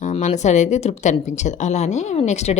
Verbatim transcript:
మనసు అనేది తృప్తి అనిపించదు. అలానే నెక్స్ట్ డే